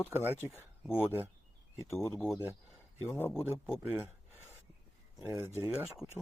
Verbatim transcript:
Тут канальчик буде, і тут буде. І воно буде попри дерев'яшку цю